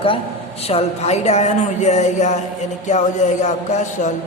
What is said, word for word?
का sulphide ion हो जाएगा, यानी क्या हो जाएगा आपका सल्फाइड